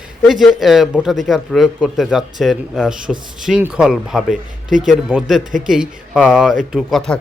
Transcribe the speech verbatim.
এই যে ভোটাধিকার প্রয়োগ করতে যাচ্ছেন সুশৃঙ্খলভাবে, ঠিক এর মধ্যে থেকেই একটু কথা